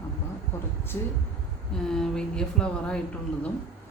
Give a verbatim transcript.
അപ്പോൾ കുറച്ച് വലിയ ഫ്ലവറായിട്ടുള്ളതും